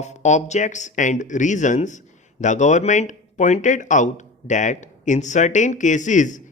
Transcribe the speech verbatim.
of objects and reasons, the government pointed out that in certain cases